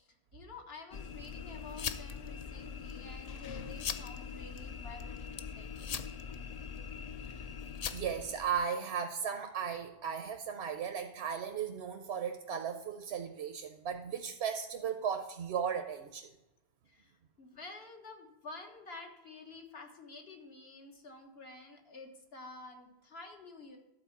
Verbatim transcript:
You know, I was reading about them recently and uh, they sound really vibrant and exciting. Yes, I have some I I have some idea. Like Thailand is known for its colorful celebration, but which festival caught your attention? Well, the one that really fascinated me in Songkran, it's the Thai New Year.